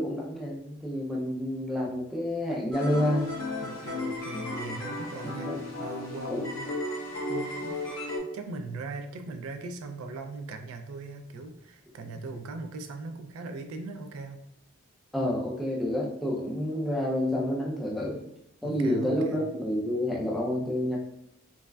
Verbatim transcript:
Cũng lắm nha, thì mình làm một cái hẹn giao lưu ha. Chắc mình ra chắc mình ra cái sân cầu lông cạnh nhà tôi, kiểu cạnh nhà tôi cũng có một cái sân nó cũng khá là uy tín đó, ok không? Ờ ok được á, tôi cũng ra bên sân nó đánh thử thử. Có Ok gì tới ok. lúc đó thì tôi hẹn gặp ông tôi nha.